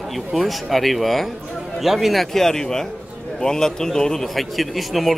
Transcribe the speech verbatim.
Yokuş arriba. Ya binaki arriba. Bu anlattığım doğrudur. Hakir iş numara